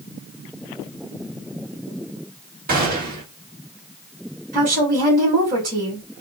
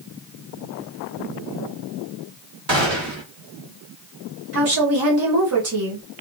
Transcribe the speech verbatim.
How shall we hand him over to you?